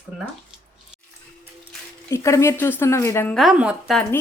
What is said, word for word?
ఇక్కడ మీరు చూస్తున్న విధంగా మొత్తాన్ని